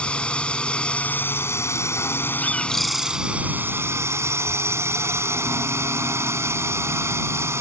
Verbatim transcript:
(no speech)